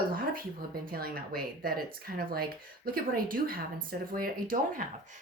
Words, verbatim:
A lot of people have been feeling that way, that it's kind of like, "Look at what I do have instead of what I don't have."